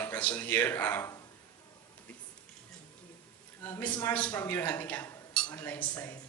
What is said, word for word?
Question here. Uh, uh, Miz Mars from your Happy Camper online site.